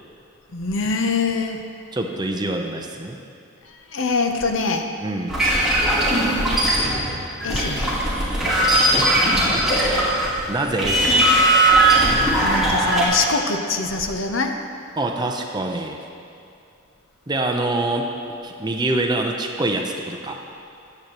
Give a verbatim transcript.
ねえ。ちょっと意地悪な質問。えーっとね、うん、えっとね、なぜ？四国小さそうじゃない？あ、確かに。で、あの右上のあのちっこいやつってことか。